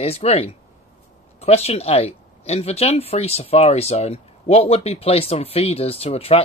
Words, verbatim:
is green. Question eight. In the Gen three Safari Zone, what would be placed on feeders to attract